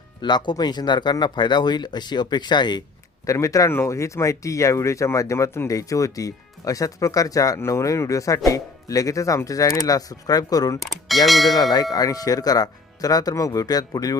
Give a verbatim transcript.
लाखो पेन्शनधारकांना फायदा होईल अशी अपेक्षा आहे। तर मित्रांनो, हीच माहिती या व्हिडिओच्या माध्यमातून द्यायची होती। अशाच प्रकारच्या नवनवीन व्हिडिओसाठी लगेचच आमच्या चॅनलला सबस्क्राईब करून या व्हिडिओला लाईक आणि शेअर करा। चला तर मग भेटूयात पुढील